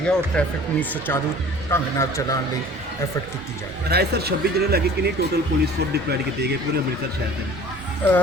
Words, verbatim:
और ट्रैफिक ਨੂੰ ਸੁਚਾਰੂ ਢੰਗ ਨਾਲ ਚਲਾਉਣ ਲਈ ਐਫਰਟ ਕੀਤੀ ਜਾਵੇ। ਰਾਏ ਸਰ ਛੱਬੀ ਜ਼ਿਲ੍ਹੇ ਲੱਗੇ ਕਿ ਨਹੀਂ ਟੋਟਲ ਪੁਲਿਸ ਫੋਰਸ ਡਿਪਲੋਇਡ ਕੀਤੀ ਗਈ ਪੂਰੇ ਅੰਮ੍ਰਿਤਸਰ ਸ਼ਹਿਰ ਦੇ